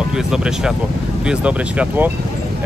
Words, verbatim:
Tu jest dobre światło, tu jest dobre światło.